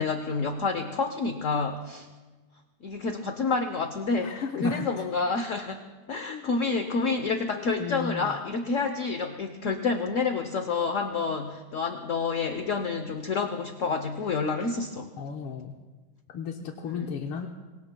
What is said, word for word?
내가 좀 역할이 커지니까 이게 계속 같은 말인 것 같은데 그래서 뭔가 고민 고민 이렇게 딱 결정을 아 이렇게 해야지 이렇게 결정을 못 내리고 있어서 한번 너 너의 의견을 좀 들어보고 싶어가지고 연락을 했었어. 어. 근데 진짜 고민되긴 하네.